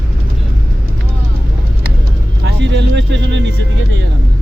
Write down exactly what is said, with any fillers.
কাশি railway স্টেশনের নিচে দিকে যাই আমরা।